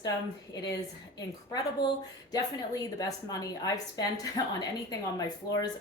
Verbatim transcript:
system. It is incredible. Definitely the best money I've spent on anything on my floors